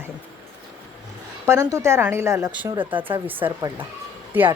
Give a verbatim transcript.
आहे. परंतु त्या राणीला लक्ष्मीव्रताचा विसर पडला. ती